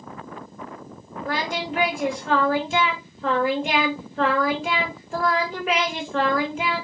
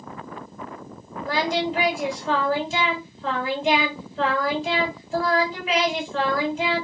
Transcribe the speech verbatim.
London Bridge is falling down, falling down, falling down. The London Bridge is falling down.